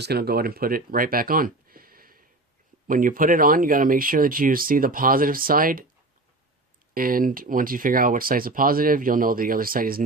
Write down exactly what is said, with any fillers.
just going to go ahead and put it right back on. When you put it on, you got to make sure that you see the positive side. And once you figure out which side's a positive, you'll know the other side is